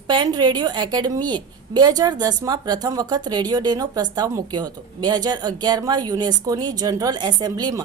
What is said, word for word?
Spain radio એકેડમીએ બે હજાર દસમાં પ્રથમ વખત રેડિયો ડેનો પ્રસ્તાવ મૂક્યો હતો. બે હજાર અગિયારમાં યુનેસ્કોની જનરલ એસેમ્બલીમાં